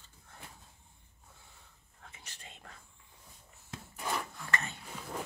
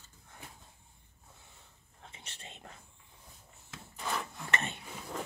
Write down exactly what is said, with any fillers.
Fucking steamer. Okay.